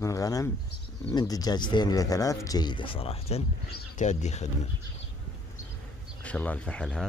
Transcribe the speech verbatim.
من الغنم من دجاجتين إلى ثلاث جيدة صراحة، تأدي خدمة. ما شاء الله الفحل هذا.